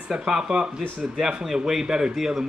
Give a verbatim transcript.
that pop up, this is definitely a way better deal than